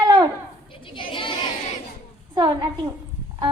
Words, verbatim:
Education. So nothing.